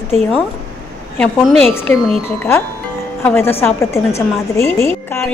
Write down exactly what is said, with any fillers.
என் பொண்ணு எக்ஸ்பிளைன் பண்ணிட்டு இருக்கா. அவ ஏதோ சாப்பிட தெரிஞ்ச மாதிரி.